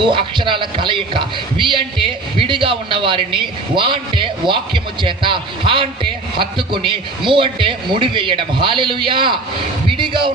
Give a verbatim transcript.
అక్షరాల కలయిక. వి అంటే విడిగా ఉన్న వారిని, వా అంటే వాక్యము చేత, హ అంటే హత్తుకుని, ము అంటే ముడివేయడం. హల్లెలూయా. విడిగా